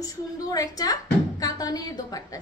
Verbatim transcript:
সুন্দর একটা কাতানের দোপাট্টা।